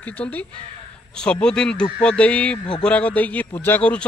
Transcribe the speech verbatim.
सबुदिन धूप दे भोगराग दे पूजा करूँ